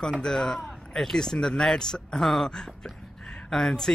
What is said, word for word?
on the, at least in the nets, uh, and see